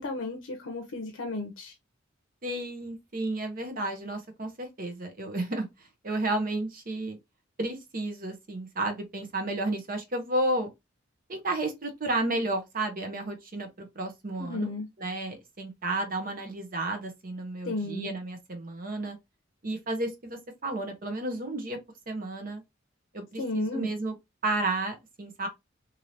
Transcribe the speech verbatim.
mentalmente como fisicamente. Sim, sim, é verdade. Nossa, com certeza. Eu eu eu realmente preciso, assim, sabe, pensar melhor nisso. Eu acho que eu vou tentar reestruturar melhor, sabe, a minha rotina para o próximo ano, Uhum. né, sentar, dar uma analisada, assim, no meu dia, Sim, na minha semana, e fazer isso que você falou, né, pelo menos um dia por semana eu preciso sim. mesmo parar, assim, sabe,